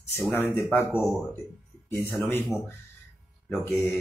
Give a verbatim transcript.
seguramente Paco piensa lo mismo, lo que